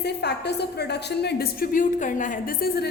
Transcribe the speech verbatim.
इसे factors of production में distribute करना है। This is